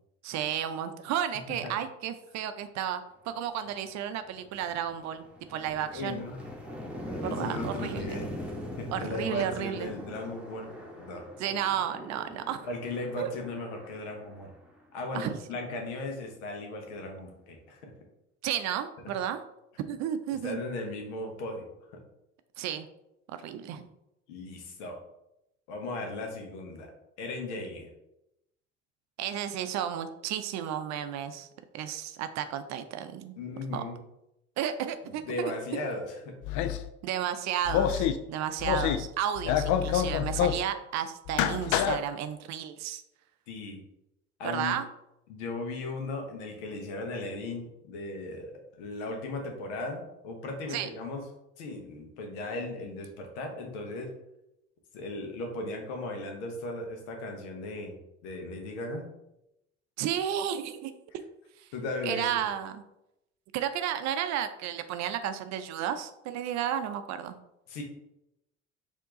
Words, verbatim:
Sí, un montón. Es que, ay, qué feo que estaba. Fue como cuando le hicieron una película a Dragon Ball, tipo live Sí, action. ¿no? ¿Verdad? Horrible. Horrible, Igual sí, horrible. Dragon Ball. No. Sí, no, no, no. Cualquier live action es mejor que Dragon Ball. Ah, Ay, bueno, sí. Blancanieves está al igual que Dragon Ball. Ok. Sí, ¿no? ¿Verdad? Están en el mismo podio. Sí, horrible. Listo. Vamos a ver la segunda. Eren Jaeger. Ese se hizo muchísimos memes. Es Attack on Titan. Top. Mm, demasiados. Es, vos Demasiados, sí, vos demasiados. sí. Audios Ya, con, con, inclusive. Me con, con- salía hasta en Instagram, en Reels. Sí. A ¿Verdad? mí, yo vi uno en el que le hicieron el edit de la última temporada, o prácticamente, Sí. digamos, sí, pues ya el, el despertar. Entonces el- lo ponían como bailando esta, esta canción de, de Lady Gaga. Sí. ¿Tú también lo hiciste? Era. Creo que era. ¿No era la que le ponían la canción de Judas de Lady Gaga? No me acuerdo. Sí.